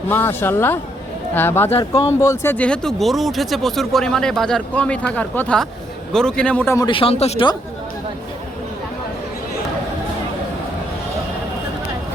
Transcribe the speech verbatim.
মাশাআল্লাহ বাজার কম বলছে, যেহেতু গরু উঠেছে প্রচুর পরিমাণে, বাজার কমই থাকার কথা। গরু কিনে মোটামুটি সন্তুষ্ট।